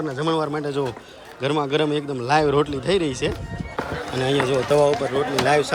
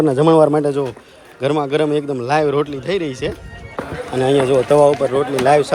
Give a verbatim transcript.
જમણવાર માટે જો ગરમા ગરમ એકદમ લાઈવ રોટલી થઈ રહી છે અને અહીંયા જો તવા ઉપર રોટલી લાઈવ